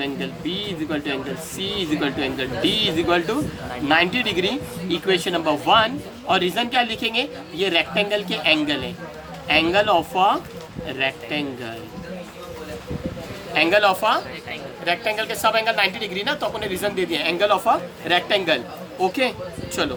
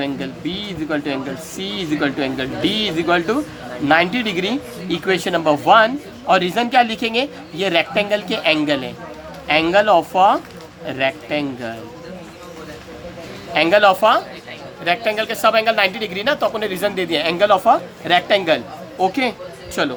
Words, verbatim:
angle B is equal to angle C is equal to angle D is equal to ninety degree. Equation number one, और reason क्या लिखेंगे, ये rectangle के angle है, angle of a rectangle, angle of a rectangle के सब angle ninety degree ना, तो अपने रीज़न दे दिया angle of a rectangle. Okay चलो